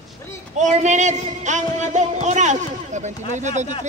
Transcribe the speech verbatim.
four minutes ang atong oras. seventy-nine, twenty-three.